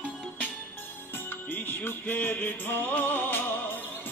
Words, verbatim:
কি সুখের ঘর